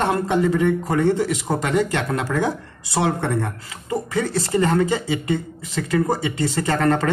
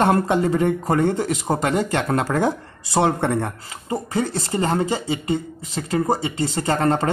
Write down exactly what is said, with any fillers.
हम curly bracket खोलेंगे तो इसको पहले क्या करना पड़ेगा, सॉल्व करेंगे। तो फिर इसके लिए हमें क्या एट्टी सिक्सटीन को एट्टी से क्या करना पड़ेगा,